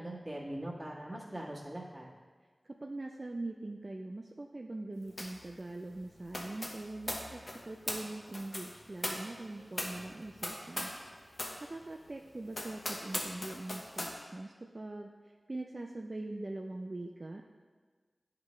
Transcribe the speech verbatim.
ng termino para mas klaro sa lahat. Kapag nasa meeting kayo, mas okay bang gamitin yung Tagalog na salin o mas practical pa rin yung English, lalo na kung forma ng usapan? Nakaka-apekto ba sa pag-interview ang instructions kapag pinagsasabay yung dalawang wika?